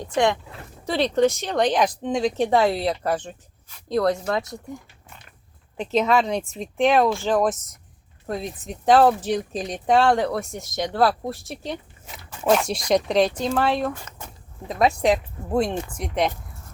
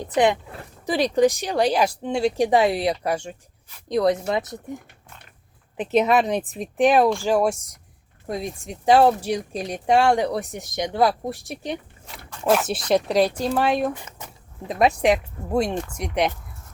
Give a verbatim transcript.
Це торік лишила, я ж не викидаю, як кажуть. І ось, бачите, такий гарний цвіте, уже ось повідцвітав, бджілки літали. Ось іще два кущики. Ось іще третій маю. Бачите, як буйно цвіте.